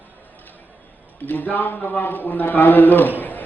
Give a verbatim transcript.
నిజాం నవాబు ఉన్న కాలంలో